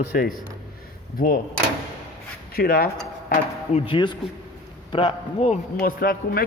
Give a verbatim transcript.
vocês. Vou tirar a, o disco para mostrar como é